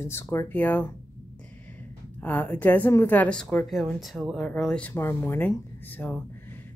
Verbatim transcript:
in Scorpio. Uh, it doesn't move out of Scorpio until uh, early tomorrow morning, so